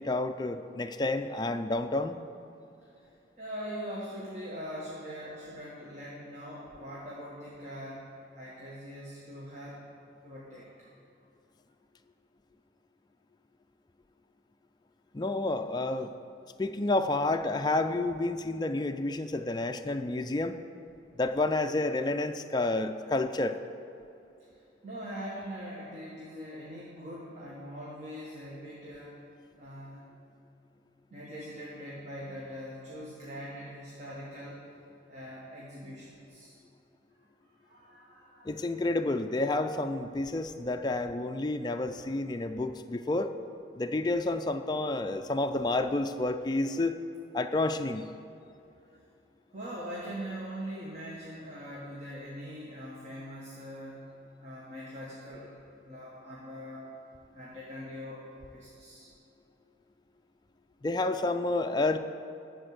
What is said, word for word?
out uh, next time I'm downtown. Yeah, you absolutely uh, should uh, shouldn't let know. What about the ca- uh, craziest to her your tech? No, uh, speaking of art, have you been seen the new exhibitions at the National Museum? That one has a Renaissance scu- sculpture. No, I haven't. Uh, it, it is uh, any good. I'm always a bit uh, uh, necessitated by that uh, choose grand historical uh, exhibitions. It's incredible. They have some pieces that I've only never seen in a books before. The details on some some of the marbles work is astonishing. Wow, I can uh, only imagine. Uh, do there any uh, famous uh, uh, mythological law on the uh, Titanio pieces? They have some uh, earth